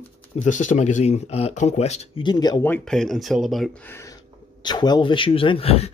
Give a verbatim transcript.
the sister magazine, uh, Conquest, you didn't get a white paint until about twelve issues in.